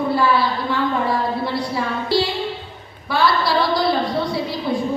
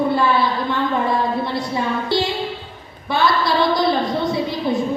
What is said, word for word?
इमामबाड़ा अंजुमन इस्लाम की बात करो तो लफ्जों से भी खुशबू